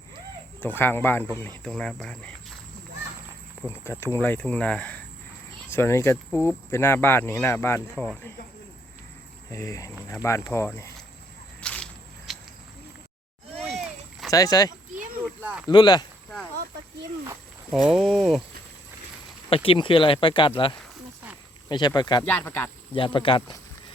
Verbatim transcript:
ตรงข้างบ้านผมนี่ตรงหน้าบ้านนี่พุ่นกระทุ่งไร่ทุ่งนาส่วนนี้ก็ปุ๊บเป็นหน้าบ้านนี่หน้าบ้านพ่อเออนี่หน้าบ้านพ่อนี่ใช่ใช่รุดละโอ้ปลากิมคืออะไรปลากัดเหรอไม่ใช่ปลากัดญาติปลากัดญาติปลากัด